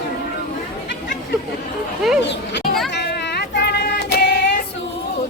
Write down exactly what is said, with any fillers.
Hey.